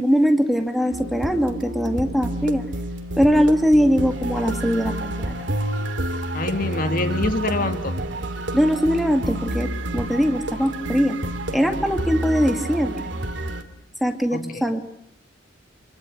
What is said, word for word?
Un momento que yo me estaba desesperando, aunque todavía estaba fría. Pero la luz de día llegó como a las seis de la mañana. Ay, mi madre, ¿el niño se te levantó? No, no se me levantó porque, como te digo, estaba fría. Era para los tiempos de diciembre. O sea, que ya okay. Tú sabes.